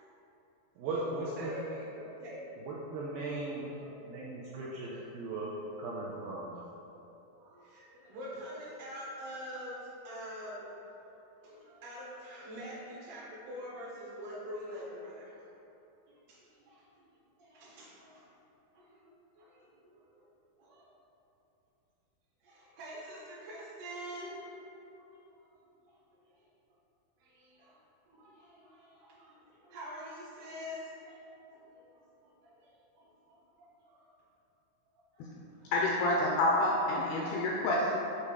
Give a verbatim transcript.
What what's the Okay, okay. what's the main main scripture that you are coming from? We're coming out of um out of Matthew chapter four, verses one through eleven, brother. Hey, Sister Kristen. How are you, sis? I just wanted to hop up and answer your question.